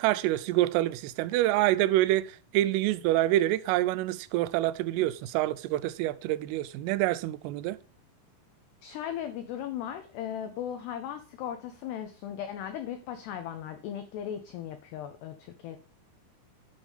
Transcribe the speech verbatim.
karşıyla sigortalı bir sistemde ve ayda böyle elli yüz dolar vererek hayvanını sigortalatabiliyorsun. Sağlık sigortası yaptırabiliyorsun. Ne dersin bu konuda? Şöyle bir durum var. Ee, bu hayvan sigortası mevzusunu genelde büyükbaş hayvanlar, inekleri için yapıyor e, Türkiye